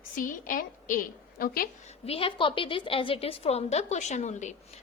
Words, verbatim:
C and A. Okay, we have copied this as it is from the question only.